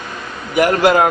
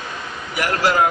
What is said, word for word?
Gel beraber.